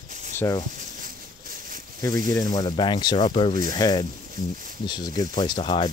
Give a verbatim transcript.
So here we get in where the banks are up over your head, and this is a good place to hide.